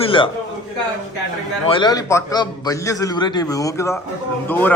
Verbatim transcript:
മുതലാളി പക്ക വലിയ സെലിബ്രേറ്റ് ചെയ്യുമ്പോ നോക്കിയതാ എന്തോ